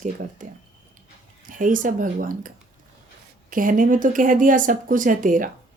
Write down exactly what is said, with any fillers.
के करते हैं, है ही सब भगवान का। कहने में तो कह दिया सब कुछ है तेरा,